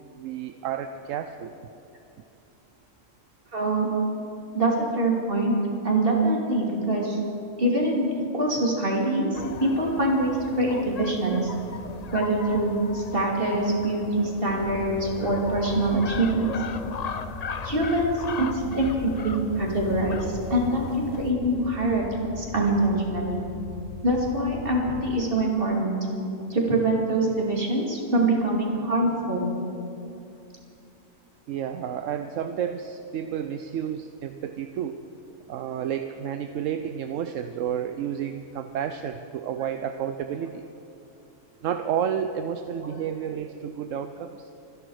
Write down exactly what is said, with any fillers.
we aren't careful. Um, that's a fair point, and definitely because even in equal societies, people find ways to create divisions, whether through status, beauty standards, or personal achievements. Humans instinctively categorize, and that can create new hierarchies unintentionally. That's why empathy is so important to prevent those divisions from becoming harmful. Yeah, and sometimes people misuse empathy too, uh, like manipulating emotions or using compassion to avoid accountability. Not all emotional behavior leads to good outcomes.